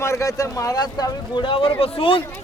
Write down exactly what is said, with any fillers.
मार्गाचा महाराज आम्ही घोड्यावर बसून